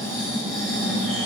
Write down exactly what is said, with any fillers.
(no speech)